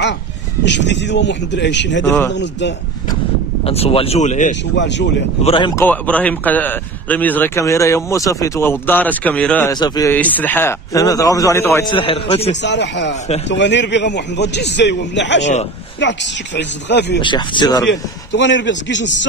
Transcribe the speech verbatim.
اه شفتي سيدي هو محمد العيشين هذا نغنز نصور الجوله ياك نصور الجوله ابراهيم قو... ابراهيم ق... رميز راه كاميرا يا مو صافي تو دارت كاميرا صافي يستدحى فهمت غنمزو عليه تو يتسدحي صراحه تو غنيربي غا محمد تجي زي ولا حاجه بالعكس شك تعز خافي ماشي حفتي غير تو غنيربي كيش